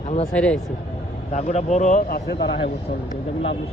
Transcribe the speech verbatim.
আমরা সাইডে আইছি, যাগুলা বড় আছে তারা হ্যাঁ বছর যেগুলো